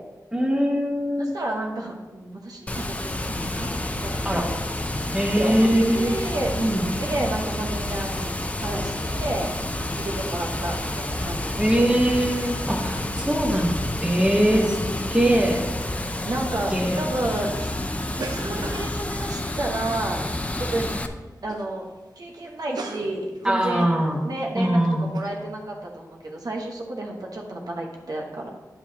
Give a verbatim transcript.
うーん。そしたらなんか、うん、私にもできることないな、これっあら。へて思って、え。うん。で、またまみちゃんに話して、入れてもらったって感じです。へえ。あ、そうなんだ。ええ、すっげえ。なんか、多分、普通に話したら、別に、あの、経験ないし、全然あね、あ、う連絡とかもん。らえてなかったと思うけど、最初そこではたちょっと働いてたから。